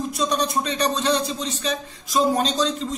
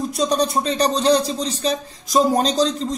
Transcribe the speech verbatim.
উচ্চতাটা ছোট, এটা বোঝা যাচ্ছে পরিষ্কার। সো মনে করি ত্রিভুজ